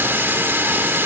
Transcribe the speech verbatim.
(no speech)